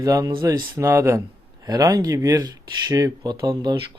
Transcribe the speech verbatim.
İlanınıza istinaden herhangi bir kişi, vatandaş,